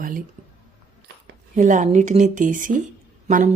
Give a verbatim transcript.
ఇలా అన్నిటినీ తీసి మనం